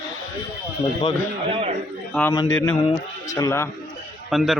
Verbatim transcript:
લગભગ આ મંદિરને હું છેલ્લા પંદર